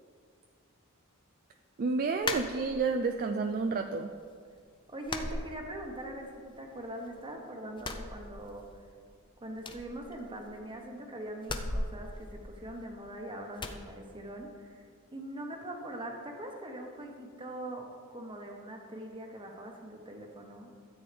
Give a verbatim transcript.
Bien, aquí ya descansando un rato. Oye, te quería preguntar a ver si tú te acuerdas, me estaba acordando que cuando, cuando estuvimos en pandemia, siento que había mil cosas que se pusieron de moda y ahora desaparecieron. Y no me puedo acordar, ¿te acuerdas que había un jueguito como de una trivia que bajabas en tu teléfono?